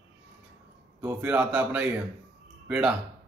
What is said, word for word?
तो फिर आता है अपना ये पेड़ा।